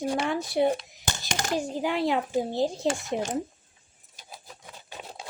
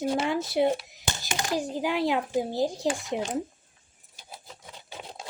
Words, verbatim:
Şimdi ben şu şu çizgiden yaptığım yeri kesiyorum.